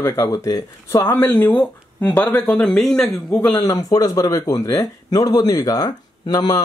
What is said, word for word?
ಬೇಕಾಗುತ್ತೆ. ಸೊ ಆಮೇಲೆ ನೀವು ಬರಬೇಕು ಅಂದ್ರೆ ಮೇಯ್ನ್ ಆಗಿ ಗೂಗಲ್ ನಲ್ಲಿ ನಮ್ಮ ಫೋಟೋಸ್ ಬರಬೇಕು ಅಂದ್ರೆ ನೋಡ್ಬೋದು ನೀವೀಗ ನಮ್ಮ